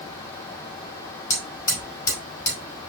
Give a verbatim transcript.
(no speech)